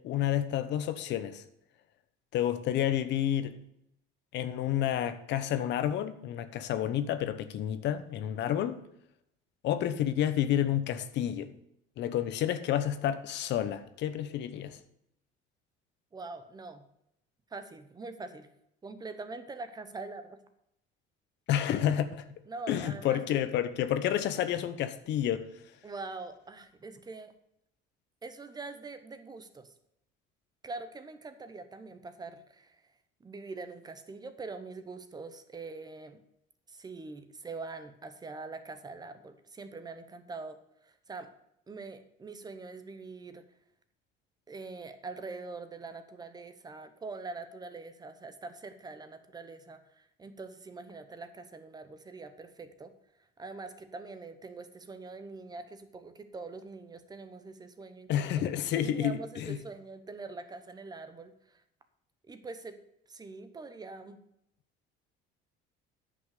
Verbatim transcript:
una de estas dos opciones. ¿Te gustaría vivir en una casa en un árbol, en una casa bonita pero pequeñita en un árbol? ¿O preferirías vivir en un castillo? La condición es que vas a estar sola. ¿Qué preferirías? Wow, no. Fácil, muy fácil. Completamente la casa del árbol. No, ¿Por además, qué? ¿Por qué? ¿Por qué rechazarías un castillo? wow, es que eso ya es de, de gustos. Claro que me encantaría también pasar, vivir en un castillo, pero mis gustos eh, sí se van hacia la casa del árbol. Siempre me han encantado. O sea, me, mi sueño es vivir eh, alrededor de la naturaleza, con la naturaleza, o sea, estar cerca de la naturaleza. Entonces, imagínate la casa en un árbol sería perfecto. Además que también eh, tengo este sueño de niña, que supongo que todos los niños tenemos ese sueño, entonces teníamos ese Sí. sueño de tener la casa en el árbol. Y pues eh, sí, podría,